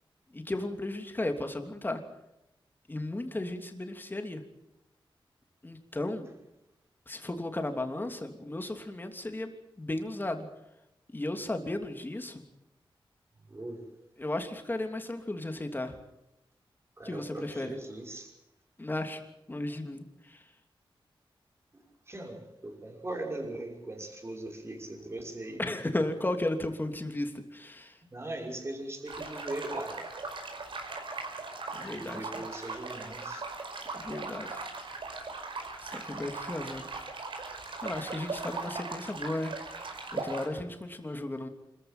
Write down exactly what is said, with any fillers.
e que eu vou me prejudicar, eu posso apontar. E muita gente se beneficiaria. Então, se for colocar na balança, o meu sofrimento seria bem usado. E eu sabendo disso, eu acho que ficaria mais tranquilo de aceitar. O que você prefere? Acho, longe de mim. Não, eu concordo agora com essa filosofia que você trouxe aí. Qual que era o teu ponto de vista? Não, é isso que a gente tem que viver, cara. Verdade. Verdade. Só que vai ficar, eu acho que a gente tá numa sequência boa, né? Outra hora a gente continua jogando